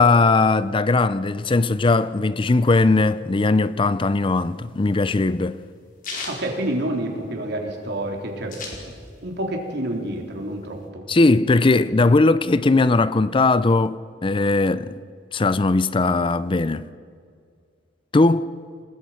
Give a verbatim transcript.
da grande, nel senso già venticinquenne degli anni ottanta, anni novanta, mi piacerebbe. Ok, quindi non epoche magari storiche, cioè un pochettino indietro, non troppo. Sì, perché da quello che, che mi hanno raccontato eh, se la sono vista bene. Tu?